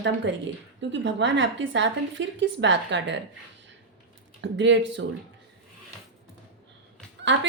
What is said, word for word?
ख़त्म करिए, क्योंकि भगवान आपके साथ हैं, फिर किस बात का डर। ग्रेट सोल, आप